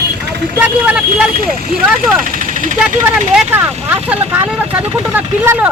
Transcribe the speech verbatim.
విద్యా దీవెన పిల్లలకి ఈరోజు విద్యా దీవెన లేక హాస్టల్లో కాలేజీలో చదువుకుంటున్న పిల్లలు